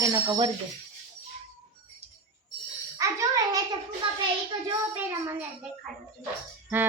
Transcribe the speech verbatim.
એનો કવર દે આ જો હે તે ફૂકા પે ઈ તો જો પેલા મને દેખાડો. હા